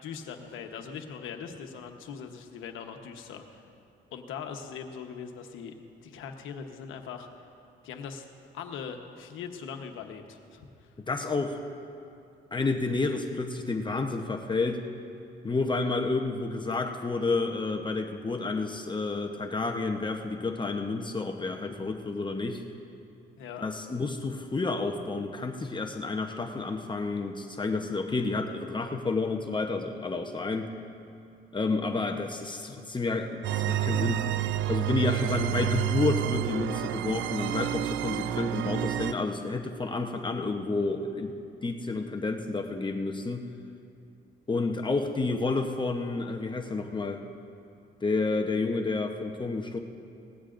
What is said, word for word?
düsteren Welt. Also nicht nur realistisch, sondern zusätzlich ist die Welt auch noch düster. Und da ist es eben so gewesen, dass die, die Charaktere, die sind einfach, die haben das alle viel zu lange überlebt. Dass auch eine Daenerys plötzlich dem Wahnsinn verfällt, nur weil mal irgendwo gesagt wurde, äh, bei der Geburt eines äh, Targaryen werfen die Götter eine Münze, ob er halt verrückt wird oder nicht. Ja. Das musst du früher aufbauen. Du kannst nicht erst in einer Staffel anfangen zu zeigen, dass okay, die hat ihre Drachen verloren und so weiter, also alle außer einen. Ähm, aber das ist trotzdem ja, das macht keinen Sinn. Also wenn die ja schon sagen, bei Geburt wird die Münze geworfen, dann bleibt auch so konsequent und baut das Ding. Also es hätte von Anfang an irgendwo Indizien und Tendenzen dafür geben müssen. Und auch die Rolle von, wie heißt er nochmal, der, der Junge, der vom Turm geschluckt.